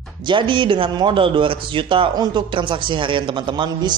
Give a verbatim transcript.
Jadi dengan modal dua ratus juta untuk transaksi harian teman-teman bisa